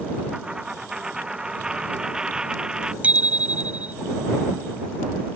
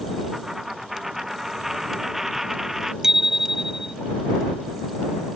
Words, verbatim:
(no speech)